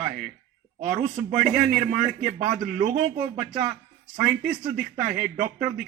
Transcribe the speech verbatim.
है और उस बढ़िया निर्माण के बाद लोगों को बच्चा साइंटिस्ट दिखता है, डॉक्टर दिखता